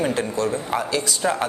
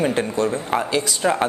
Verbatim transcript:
maintain করবে আর extra